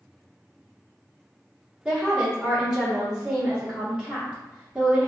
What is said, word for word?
Their habits are in general the same as a common cat, though it